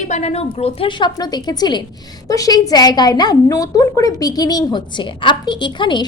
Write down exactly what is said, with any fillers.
বানানো গ্রোথের স্বপ্ন দেখেছিলেন, তো সেই জায়গায় না নতুন করে বিগিনিং হচ্ছে। আপনি এখানে